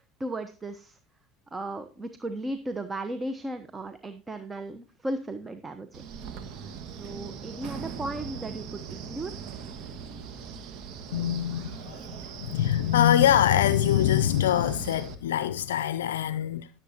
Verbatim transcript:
towards this, uh, which could lead to the validation or internal fulfillment, I would say. So, any other points that you could include? Uh, yeah, as you just uh, said, lifestyle and